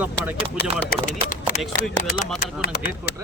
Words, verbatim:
ಮಾಡಕ್ಕೆ ಪೂಜೆ ಮಾಡ್ಕೊಡ್ತೀನಿ. ನೆಕ್ಸ್ಟ್ ವೀಕ್ ನೀವೆಲ್ಲ ಮಾತಾಡ್ಕೊಂಡು ನಂಗೆ ಡೇಟ್ ಕೊಟ್ಟರೆ